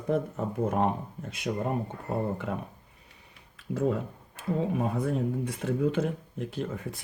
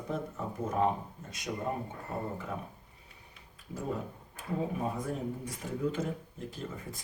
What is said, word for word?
велосипед або раму, якщо ви раму купували окремо. Друге, у магазині-дистриб'юторі, які офіційно